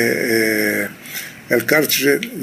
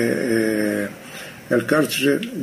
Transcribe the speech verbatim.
el carcere